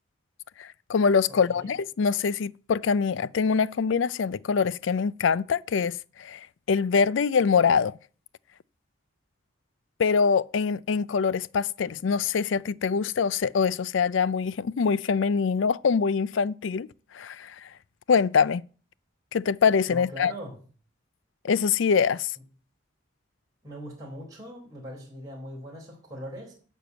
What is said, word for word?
como los Ok. colores, no sé si, porque a mí tengo una combinación de colores que me encanta, que es el verde y el morado, pero en, en colores pasteles. No sé si a ti te guste o, se- o eso sea ya muy, muy femenino o muy infantil. Cuéntame, ¿qué te parecen No, esa- claro. esas ideas? Me gusta mucho, me parece una idea muy buena esos colores.